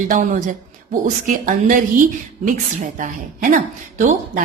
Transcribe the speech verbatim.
Down हो जाए, वो उसके अंदर ही मिक्स रहता है, है ना। तो